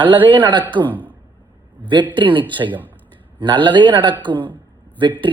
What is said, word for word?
நல்லதே நடக்கும், வெற்றி நிச்சயம். நல்லதே நடக்கும், வெற்றி